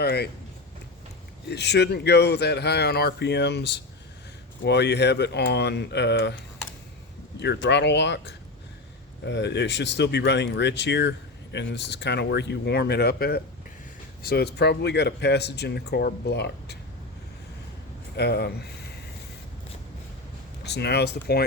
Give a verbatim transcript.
All right, it shouldn't go that high on R P Ms while you have it on uh, your throttle lock. Uh, it should still be running rich here, and this is kind of where you warm it up at. So it's probably got a passage in the car blocked. Um, so now is the point